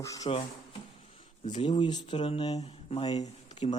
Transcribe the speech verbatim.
що з лівої сторони має такий